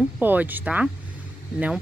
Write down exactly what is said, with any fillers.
Não pode, tá? Não